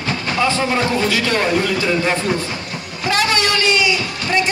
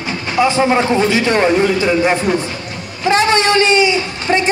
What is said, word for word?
A sam rakowoditev Julij Trendafilov. Bravo, Julij!